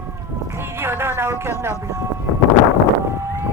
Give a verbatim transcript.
Lydie, on n'a aucun noble.